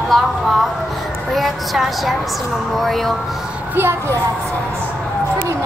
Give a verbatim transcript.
Long walk. We're here at the Thomas Jefferson Memorial. V I P access. Pretty nice.